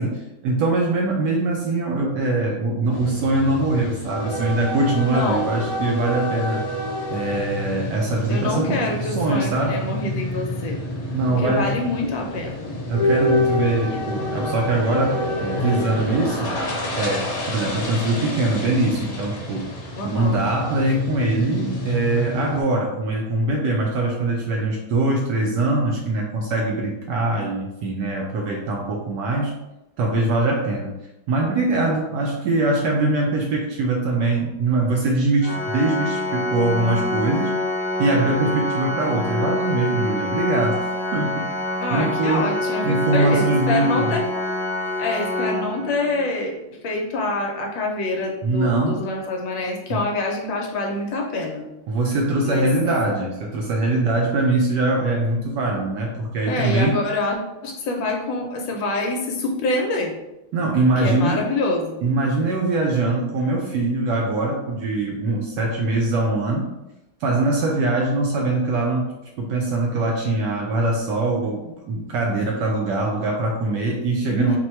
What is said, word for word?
Então, mas mesmo, mesmo assim, eu- é, o, não- o sonho não morreu, sabe? O sonho ainda continua vivo. Não, Acho que vale a pena é, essa eu não visitação por quero que o sonhos, sonho tenha sabe? morrido em você, Não, porque vale vai. muito a pena. Eu quero muito ver, tipo, é, só que agora, visando isso, é, por exemplo, eu tenho um filho pequeno, Benício, então, tipo, não Aham. dá para ir com ele é, agora, com ele como bebê, mas talvez quando ele tiver uns dois, três anos, que, né, consegue brincar, e, enfim, né, aproveitar um pouco mais, talvez valha a pena. Mas obrigado, acho que, acho que abriu minha perspectiva também, não é- você desmiti- desmistificou algumas coisas e abriu a perspectiva para outras. Valeu mesmo, Júlia, obrigado. Ah, que Info, ótimo, fico feliz. informações Espero muito não ter, boas. é, espero não ter feito a, a caveira do, dos Não, Lençóis Maranhenses, que é uma viagem que eu acho que vale muito a pena. você trouxe a Mas, realidade. Você trouxe a realidade, para mim isso já é muito válido, né? Porque aí é, e também, agora eu acho que você vai com, você vai se surpreender, não, porque é imagina, maravilhoso. imagina eu viajando com meu filho agora, de uns sete meses a um ano, fazendo essa viagem, não sabendo que lá, não, tipo, pensando que lá tinha guarda-sol, cadeira para alugar, lugar para comer, e chegando